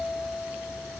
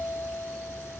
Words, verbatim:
(no speech)